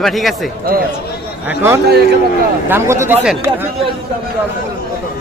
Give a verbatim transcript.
ঠিক আছে, এখন দাম কত দিচ্ছেন?